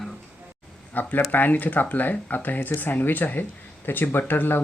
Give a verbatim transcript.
आपला पॅन इथे तापला आहे. आता हे जे सँडविच आहे त्याची बटर लावून